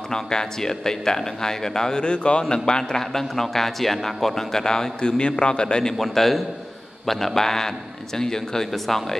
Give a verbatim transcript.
nòng ca chỉ tây tạ đằng hai cả đó rứa có nằng ban tra đằng nòng ca chỉ anh cột nằng cả đó cứ miên pro cả đây niệm buồn tới bận ở ba chẳng dừng khơi bờ sông ấy